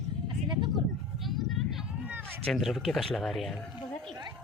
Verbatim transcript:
चंद्र बघ कसला भारी आहे.